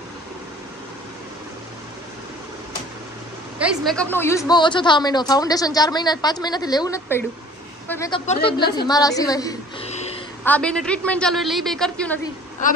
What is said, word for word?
Guys મેકઅપનો use બહુ ઓછો થવા માંડ્યો. ફાઉન્ડેશન ચાર મહિના પાંચ મહિનાથી લેવું નથી પડ્યું, પણ મેકઅપ કરતો જ નથી મારા સિવાય. આ બેને ટ્રીટમેન્ટ ચાલુ એટલે એ બે કરતી નથી.